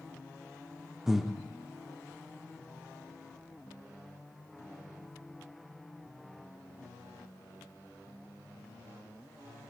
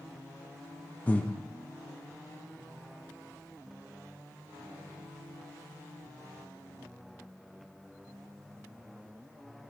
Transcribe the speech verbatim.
Hmm.